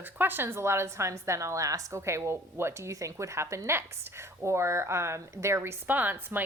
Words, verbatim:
questions, a lot of the times then I'll ask, okay, well, what do you think would happen next? Or um, their response might